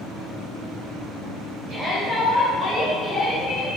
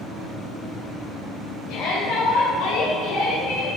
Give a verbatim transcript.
(no speech)